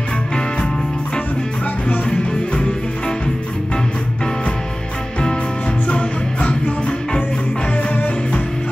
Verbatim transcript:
(no speech)